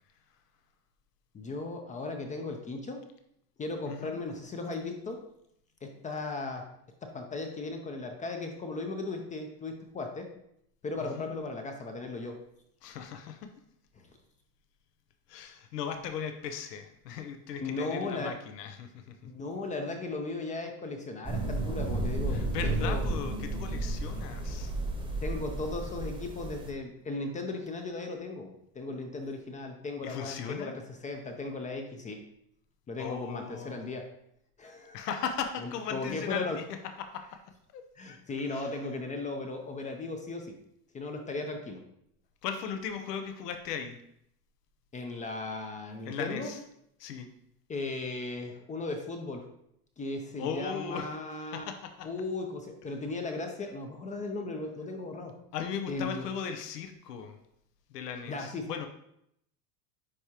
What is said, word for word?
Yo, ahora que tengo el quincho, quiero Ujú. comprarme, no sé si los habéis visto, esta- estas pantallas que vienen con el arcade, que es como lo mismo que tuviste, tuviste jugaste, pero para Ujú. comprármelo para la casa, para tenerlo yo. No basta con el P C, tienes que tener No, la la, máquina. no, la verdad que lo mío ya es coleccionar a esta altura, como te digo, ¿Verdad, tengo, po? Que tú coleccionas. tengo todos esos equipos desde el Nintendo original, yo todavía lo tengo. Tengo el Nintendo original, tengo ¿Y la One, tengo la funciona? trescientos sesenta, tengo la X, sí. Lo tengo con mantención al Oh. día. Como, Con como que mantención fuera al lo- día. Sí, no, tengo que tenerlo pero operativo sí o sí. Si no, no estaría tranquilo. ¿Cuál fue el último juego que jugaste ahí? En la En la Nintendo, N E S. Sí. eh, uno de fútbol que se Oh. llama. Uy, ¿cómo se- pero tenía la gracia. No me acuerdo del nombre, lo, lo tengo borrado. A mí me gustaba el juego El... del circo de la Ya, N E S. sí. Bueno,